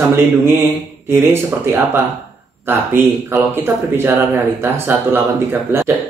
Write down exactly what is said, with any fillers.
melindungi diri seperti apa. Tapi kalau kita berbicara realita, satu lawan tiga belas